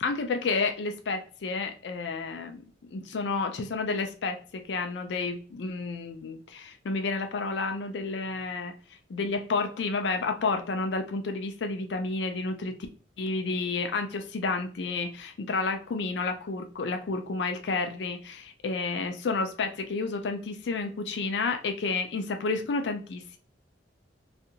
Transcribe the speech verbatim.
Anche perché le spezie, ehm, sono ci sono delle spezie che hanno dei mhmm, non mi viene la parola, hanno delle degli apporti vabbè, apportano dal punto di vista di vitamine, di nutritivi, di antiossidanti, tra l'accumino, la curcu la curcuma, il curry, ehm, sono spezie che io uso tantissimo in cucina e che insaporiscono tantissimo.